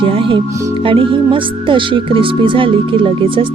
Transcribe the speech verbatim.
आहे आणि ही मस्त अशी क्रिस्पी झाली की लगेचच